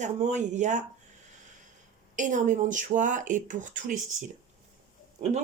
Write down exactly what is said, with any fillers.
Sincèrement, il y a énormément de choix et pour tous les styles. Donc,